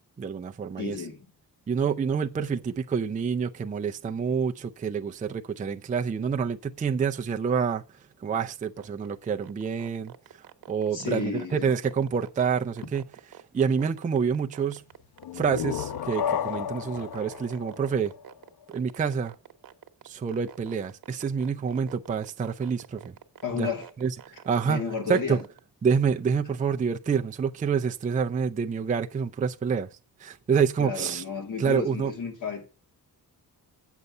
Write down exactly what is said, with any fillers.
de alguna forma. Y Sí, es, sí. y uno, y uno ve el perfil típico de un niño que molesta mucho, que le gusta recochar en clase, y uno normalmente tiende a asociarlo a, como, ah, este parcero no lo quedaron bien, o realmente te Sí. tenés que comportar, no sé qué. Y a mí me han conmovido muchos frases que, que comentan esos educadores que le dicen como, profe, en mi casa solo hay peleas. Este es mi único momento para estar feliz, profe. Para Ya. jugar. es- Ajá, déjeme jugar todo el exacto. día. Déjeme, déjeme por favor divertirme. Solo quiero desestresarme de, de mi hogar, que son puras peleas. Entonces ahí es como, Claro, no, es muy duro, claro, es un, es uno, un impacto.